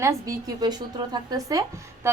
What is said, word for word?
Minus B কিউবের সূত্র থাকতেছে।